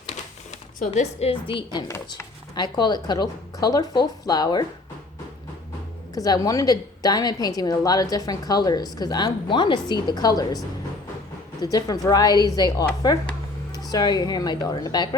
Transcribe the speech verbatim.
So this is the image. I call it Colorful Flower because I wanted a diamond painting with a lot of different colors because I want to see the colors, the different varieties they offer. Sorry, you're hearing my daughter in the background.